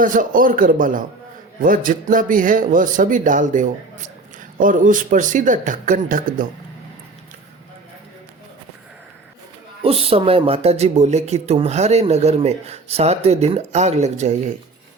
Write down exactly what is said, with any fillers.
सा और करबा लाओ, वह जितना भी है वह सभी डाल दो और उस पर सीधा ढक्कन ढक दो। उस समय माताजी बोले कि तुम्हारे नगर में सातवें दिन आग लग जाएगी।